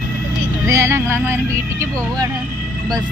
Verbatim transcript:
ഞങ്ങൾ അങ്ങനെ വീട്ടിലേക്ക് പോവുകയാണ്. ബസ്